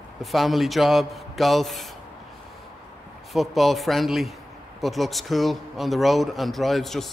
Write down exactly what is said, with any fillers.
The family job, golf, football friendly, but looks cool on the road and drives just